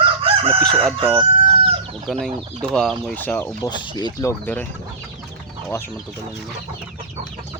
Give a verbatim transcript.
napiso adto ug kanang duha mo sa ubos itlog dire awas man to kalang